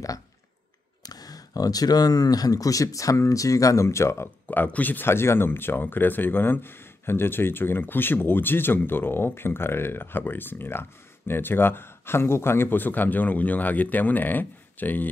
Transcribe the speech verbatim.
어, 질은 한 구십삼 지가 넘죠. 아, 구십사 지가 넘죠. 그래서 이거는 현재 저희 쪽에는 구십오 지 정도로 평가를 하고 있습니다. 네, 제가 한국광역보수 감정원을 운영하기 때문에 저희